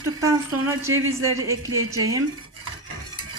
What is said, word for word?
Yaptıktan sonra cevizleri ekleyeceğim.